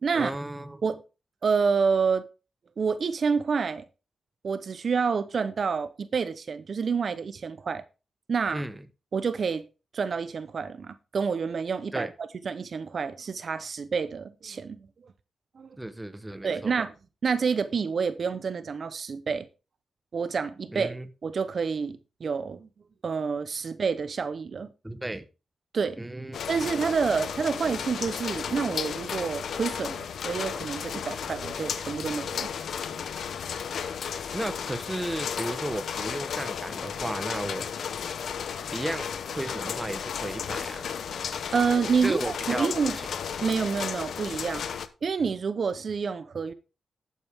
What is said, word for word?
那哦。我呃，我一千块，我只需要赚到一倍的钱，就是另外一个一千块，那嗯。我就可以赚到一千块了嘛，跟我原本用一百对。块去赚一千块是差十倍的钱。是是是，没对，错。那那这个币我也不用真的涨到十倍，我涨一倍，嗯。我就可以有，呃，十倍的效益了。十倍。对，嗯。但是它的它的坏处就是，那我如果亏损了，我也有可能这一百块我就全部都没了。那可是比如说我不用杠杆的话，那我一样亏损的话也是亏一百啊。呃，你如果这个我比较不用没有没有没有，不一样。因为你如果是用合约